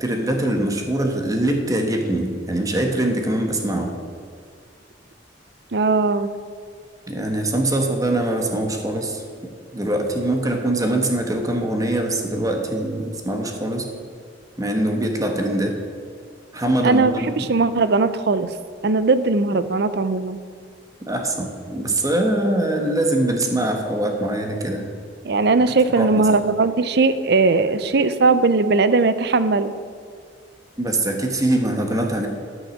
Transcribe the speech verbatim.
الترندات المشهورة اللي بتعجبني، يعني مش أي ترند كمان بسمعه. اه. يعني عصام صاصا ده أنا ما بسمعوش خالص دلوقتي. ممكن أكون زمان سمعت له كام أغنية بس دلوقتي ما بسمعلوش خالص مع إنه بيطلع ترندات. محمد انا ما رمضان بحبش المهرجانات خالص، انا ضد المهرجانات عموما. أحسن، بس آه، لازم بنسمعها في أوقات معينة كده. يعني انا شايفه ان أفراح مثلا. المهرجانات دي شيء آه، شيء صعب ان البني ادم يتحمله. بس أكيد في مهرجانات